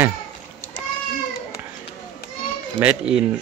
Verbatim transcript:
Made in